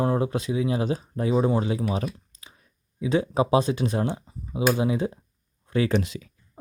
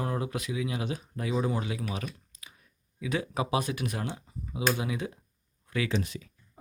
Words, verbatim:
നമ്മളോട് പ്രസ് ചെയ്ത് കഴിഞ്ഞാൽ അത് ഡയോഡ് മോഡിലേക്ക് മാറും. ഇത് കപ്പാസിറ്റൻസ് ആണ്. അതുപോലെ തന്നെ ഇത് ഫ്രീക്വൻസി.